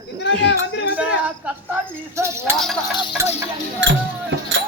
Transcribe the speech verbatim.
கஷ்டம்